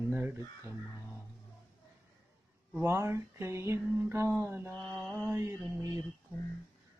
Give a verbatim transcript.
நடுக்கமா வாழ்க்கை என்றால் ஆயிரம் இருக்கும்